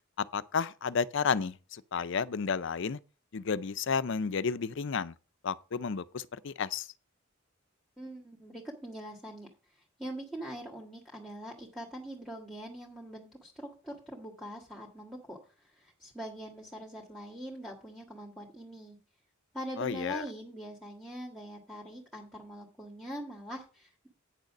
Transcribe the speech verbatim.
Apakah ada cara nih supaya benda lain juga bisa menjadi lebih ringan waktu membeku seperti es? Hmm, berikut penjelasannya. Yang bikin air unik adalah ikatan hidrogen yang membentuk struktur terbuka saat membeku. Sebagian besar zat lain nggak punya kemampuan ini. Pada Oh benda iya, lain, biasanya gaya tarik antar molekulnya malah